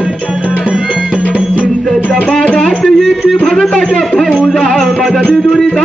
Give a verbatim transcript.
चिंतेच्या बागात येती भरताच्या फौजा माझ्या दिदुरी